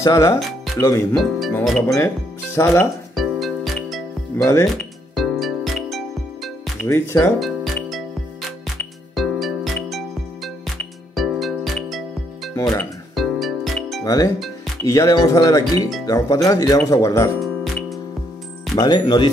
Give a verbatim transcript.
Sala, lo mismo. Vamos a poner Sala, ¿vale? Richard. Morán, ¿vale? Y ya le vamos a dar aquí, le damos para atrás y le vamos a guardar, ¿vale? Nos dice